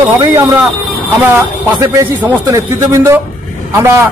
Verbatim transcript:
ভাবেই আমরা আমরা পাশে পেয়েছি সমস্ত নেতৃত্ববৃন্দ। আমরা